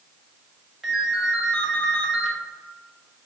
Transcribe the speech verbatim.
(no speech)